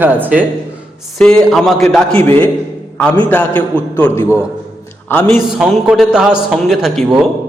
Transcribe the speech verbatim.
আছে সে আমাকে ডাকিবে আমি তাহাকে উত্তর দিব, আমি সংকটে তাহার সঙ্গে থাকিব।